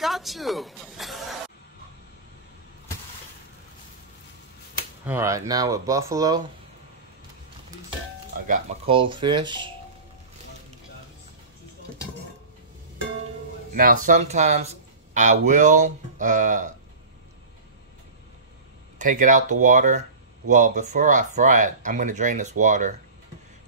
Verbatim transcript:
got you. All right, now with buffalo, I got my cold fish. Now sometimes I will uh, take it out the water. Well, before I fry it, I'm going to drain this water.